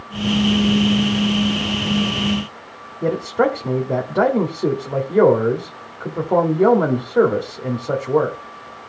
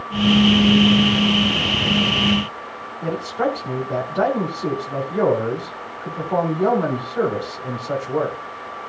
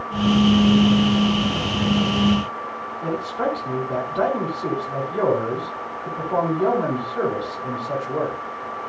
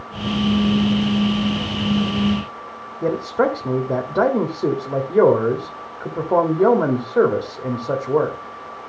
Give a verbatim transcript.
It strikes me that diving suits like yours could perform yeoman's service in such work.